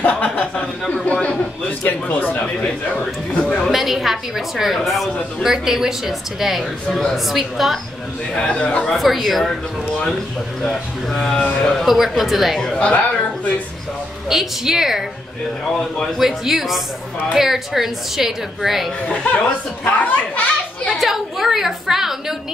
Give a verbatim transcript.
on the number one list. Just getting close enough, right? Many happy returns. Birthday wishes today. Sweet thought for you. But work will delay. Louder, please. Each year, with use, hair turns shade of gray. Show us the passion. But don't worry or frown. No need.